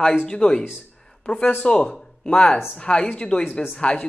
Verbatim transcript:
raiz de dois. Professor, mas raiz de dois vezes raiz de